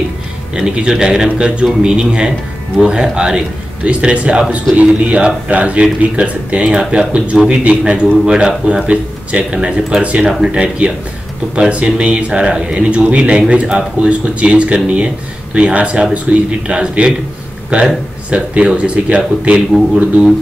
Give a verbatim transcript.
यानी कि जो डायग्राम का जो मीनिंग है वो है आरेख। तो इस तरह से आप इसको इजीली आप ट्रांसलेट भी कर सकते हैं। यहाँ पे आपको जो भी देखना है, जो भी वर्ड आपको यहाँ पे चेक करना है, जैसे पर्शियन आपने टाइप किया तो पर्शियन में ये सारा आ गया, यानी जो भी लैंग्वेज आपको इसको चेंज करनी है तो यहाँ से आप इसको इजीली ट्रांसलेट कर सकते हो। जैसे कि आपको तेलुगु, उर्दू,